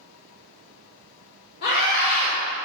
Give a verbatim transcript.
(no speech)